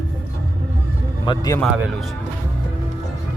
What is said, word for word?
મધ્યમાં આવેલું છે.